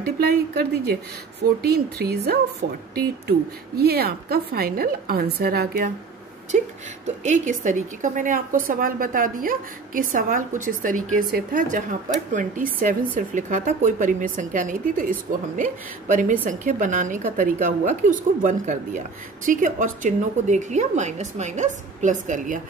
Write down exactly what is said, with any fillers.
Multiply कर दीजिए, fourteen three ज़ा फोर्टी टू, ये आपका फाइनल आंसर आ गया। ठीक, तो एक इस तरीके का मैंने आपको सवाल बता दिया कि सवाल कुछ इस तरीके से था जहां पर सत्ताईस सिर्फ लिखा था, कोई परिमेय संख्या नहीं थी, तो इसको हमने परिमेय संख्या बनाने का तरीका हुआ कि उसको वन कर दिया। ठीक है, और चिन्हों को देख लिया, माइनस माइनस प्लस कर लिया।